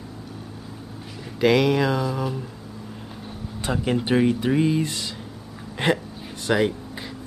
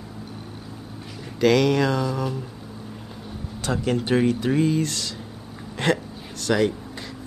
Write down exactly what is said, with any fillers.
Damn. Tucking thirty-threes. Psych.